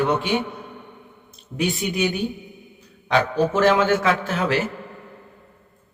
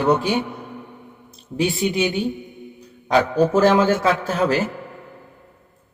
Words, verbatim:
দেব কি বিসি দিয়ে দিই, আর ওপরে আমাদের কাটতে হবে